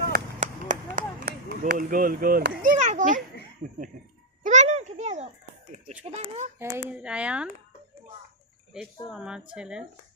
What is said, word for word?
गोल गोल गोल गोल এই রায়ান, এই তো আমার ছেলে।